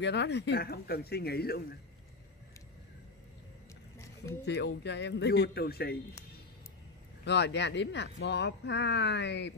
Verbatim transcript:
ra đó đi. Ta không cần suy nghĩ luôn nè. Chị ù cho em đi. Vua trù xì. Rồi, ra đếm nè. Một, hai,